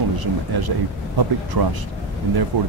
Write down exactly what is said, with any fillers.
as a public trust, and therefore